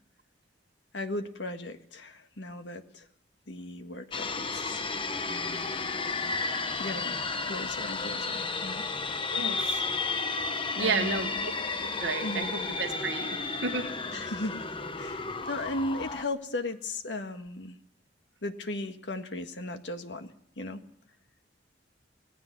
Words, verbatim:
a good project now that the World Cup is getting closer and closer. You know? Yes. Yeah, no, right. I hope the best for you. No, and it helps that it's um, the three countries and not just one, you know?